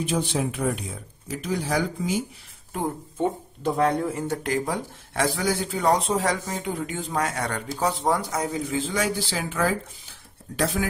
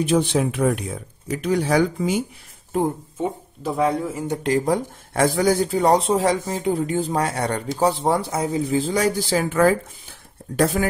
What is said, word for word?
individual centroid here. It will help me to put the value in the table, as well as it will also help me to reduce my error, because once I will visualize the centroid, definitely